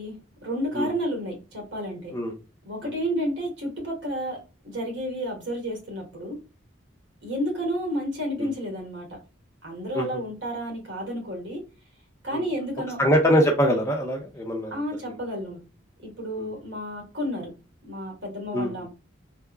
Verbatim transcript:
రెండు కారణాలు ఉన్నాయి చెప్పాలంటే. ఒకటి ఏంటంటే చుట్టుపక్కల జరిగేవి అబ్జర్వ్ చేస్తున్నప్పుడు ఎందుకనో మంచి అనిపించలేదు అనమాట. అందరూ అలా ఉంటారా అని కాదనుకోండి, కానీ ఎందుకనో సంఘటన చెప్పగలరా అలాగా ఏమన్నా? చెప్పగలను. ఇప్పుడు మా అక్క ఉన్నారు, మా పెద్దమ్మ వాళ్ళ